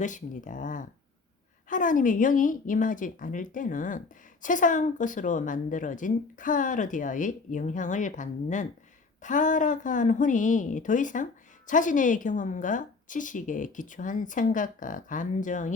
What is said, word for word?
것입니다. 하나님의 영이 임하지 않을 때는 세상 것으로 만들어진 카르디아의 영향을 받는 타락한 혼이 더 이상 자신의 경험과 지식에 기초한 생각과 감정이